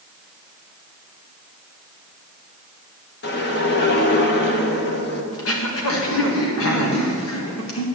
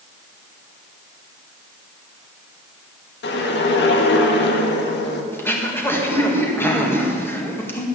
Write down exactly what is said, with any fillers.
(no speech)